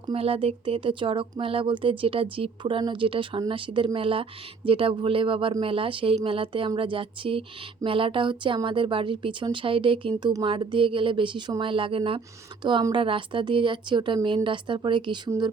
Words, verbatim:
মেলা দেখতে। তো চড়ক মেলা বলতে যেটা জিপ ফুরানো, যেটা সন্ন্যাসীদের মেলা, যেটা ভোলে বাবার মেলা, সেই মেলাতে আমরা যাচ্ছি। মেলাটা হচ্ছে আমাদের বাড়ির পিছন সাইডে, কিন্তু মাঠ দিয়ে গেলে বেশি সময় লাগে না। তো আমরা রাস্তা দিয়ে যাচ্ছি, ওটা মেন রাস্তার পরে কি সুন্দর